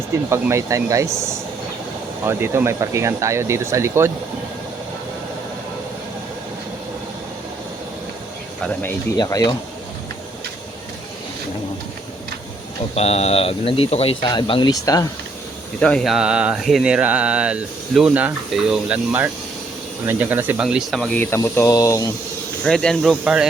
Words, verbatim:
din pag may time guys. O dito may parkingan tayo dito sa likod para may idea kayo. O pag nandito kayo sa ibang lista, ito ay uh, General Luna, ito yung landmark. Kung nandiyan ka na sa ibang lista, makikita mo tong red and blue par